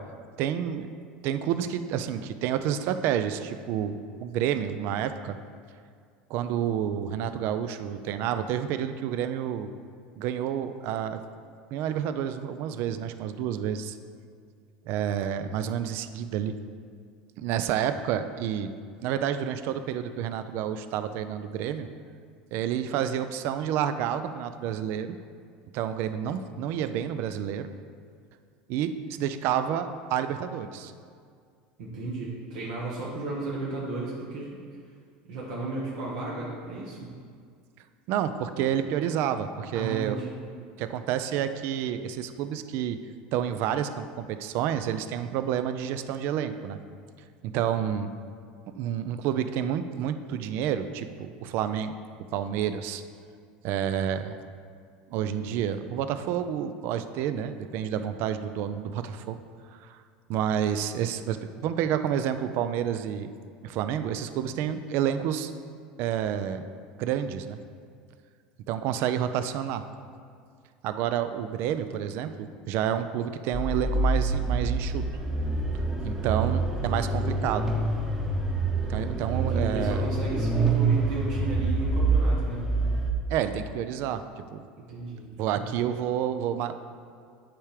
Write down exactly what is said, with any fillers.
tem, tem clubes que, assim, que tem outras estratégias, tipo o Grêmio, na época, quando o Renato Gaúcho treinava, teve um período que o Grêmio ganhou a, ganhou a Libertadores algumas vezes, né? Acho que umas duas vezes, é, mais ou menos em seguida ali. Nessa época, e na verdade durante todo o período que o Renato Gaúcho estava treinando o Grêmio, ele fazia a opção de largar o Campeonato Brasileiro, então o Grêmio não, não ia bem no Brasileiro, e se dedicava a Libertadores. Entendi. Treinava só para os jogos da Libertadores, porque já estava meio que com a vaga, é isso? Não, porque ele priorizava, porque ah, o que acontece é que esses clubes que estão em várias competições, eles têm um problema de gestão de elenco, né? Então, um, um clube que tem muito, muito dinheiro, tipo o Flamengo, o Palmeiras, é, hoje em dia, o Botafogo pode ter, né? Depende da vontade do dono do Botafogo. Mas, esses, vamos pegar como exemplo o Palmeiras e o Flamengo, esses clubes têm elencos é, grandes, né? Então consegue rotacionar. Agora o Grêmio, por exemplo, já é um clube que tem um elenco mais, mais enxuto. Então é mais complicado. Então, então é... só consegue se comprometer o time ali no campeonato, né? É, ele tem que priorizar. Tipo, vou aqui eu vou, vou